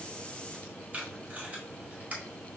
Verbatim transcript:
(no speech)